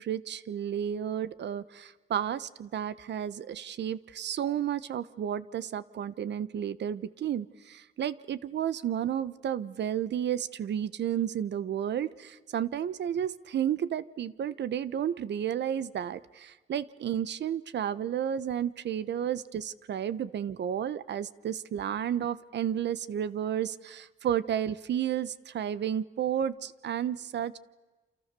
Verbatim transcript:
rich, layered uh, past that has shaped so much of what the subcontinent later became. Like, it was one of the wealthiest regions in the world. Sometimes I just think that people today don't realize that. Like, ancient travelers and traders described Bengal as this land of endless rivers, fertile fields, thriving ports, and such